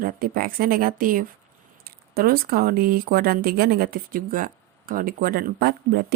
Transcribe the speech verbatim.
berarti P X-nya negatif. Terus kalau di kuadran tiga negatif juga. Kalau di kuadran empat berarti